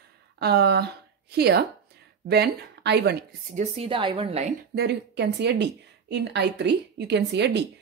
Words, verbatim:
Uh, here, when I one, just see the I one line, there you can see a D. In I three, you can see a D.